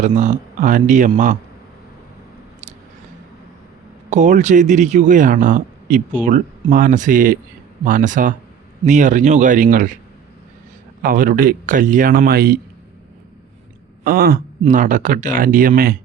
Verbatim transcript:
ആൻറ്റിയമ്മ call ചെയ്തിരിക്കുകയാണ് ഇപ്പോൾ മാനസയെ. മാനസ, നീ അറിഞ്ഞോ കാര്യങ്ങൾ? അവരുടെ കല്യാണമായി. ആ നടക്കട്ടെ ആൻറ്റിയമ്മേ.